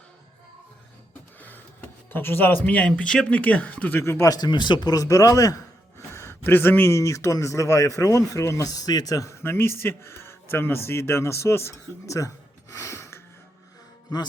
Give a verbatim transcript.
Так що зараз міняємо підшипники. Тут, як ви бачите, ми все порозбирали. При заміні ніхто не зливає фреон. Фреон у нас стоїться на місці. Це в нас йде насос. Це у нас